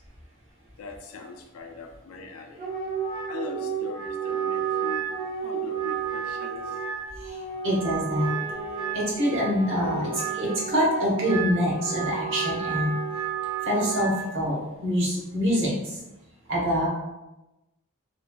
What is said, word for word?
That sounds right up my alley. I love stories that make you ponder big questions. It does that. It's good. Um, uh, it's it's got a good mix of action and philosophical mus- musings about